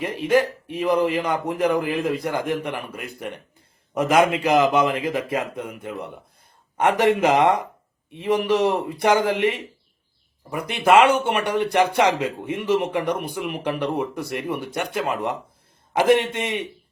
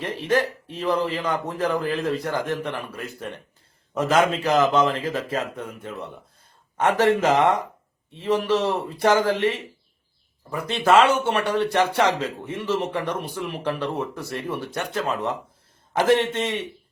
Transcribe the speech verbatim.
ಇದೇ ಇವರು ಏನು ಆ ಪೂಂಜಾರ್ ಅವರು ಹೇಳಿದ ವಿಚಾರ ಅದೇ ಅಂತ ನಾನು ಗ್ರಹಿಸ್ತೇನೆ, ಧಾರ್ಮಿಕ ಭಾವನೆಗೆ ಧಕ್ಕೆ ಆಗ್ತದೆ ಅಂತ ಹೇಳುವಾಗ. ಆದ್ದರಿಂದ ಈ ಒಂದು ವಿಚಾರದಲ್ಲಿ ಪ್ರತಿ ತಾಲೂಕು ಮಟ್ಟದಲ್ಲಿ ಚರ್ಚೆ ಆಗಬೇಕು. ಹಿಂದೂ ಮುಖಂಡರು ಮುಸ್ಲಿಂ ಮುಖಂಡರು ಒಟ್ಟು ಸೇರಿ ಒಂದು ಚರ್ಚೆ ಮಾಡುವ. ಅದೇ ರೀತಿ